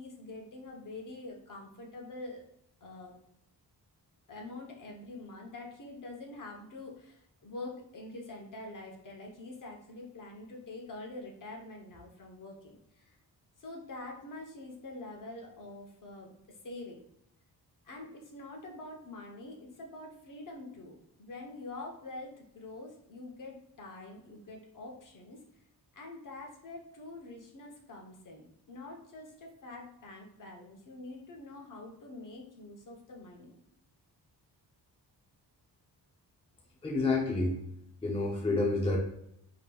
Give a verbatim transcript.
is getting a very comfortable uh, amount every month, that he doesn't have to work in his entire lifetime. Like he's actually planning to take early retirement now from working. So that much is the level of uh, saving. And it's not about money, it's about freedom too. When your wealth grows, you get time, you get options, and that's where true richness comes in. Not just a fat bank balance, you need to know how to make use of the money. Exactly. You know, freedom is that